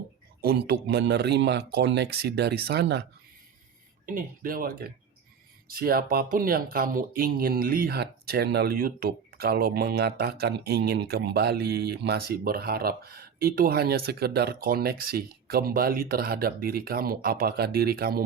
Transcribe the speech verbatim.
untuk menerima koneksi dari sana. Ini dewa, geng. Siapapun yang kamu ingin lihat channel YouTube, kalau mengatakan ingin kembali, masih berharap, itu hanya sekedar koneksi kembali terhadap diri kamu. Apakah diri kamu